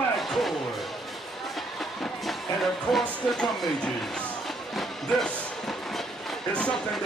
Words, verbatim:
Hardcore. And across the drum majors. This is something that